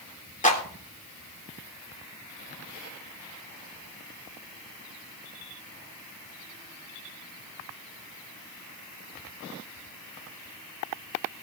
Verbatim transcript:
(no speech)